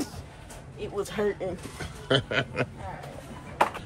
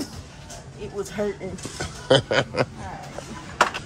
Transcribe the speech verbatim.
It was hurting. All right.